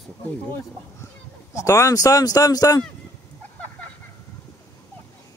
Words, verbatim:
Ставим, ставим, ставим, ставим.